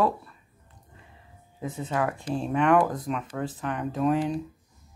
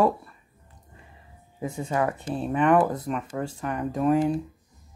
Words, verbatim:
This is how it came out. This is my first time doing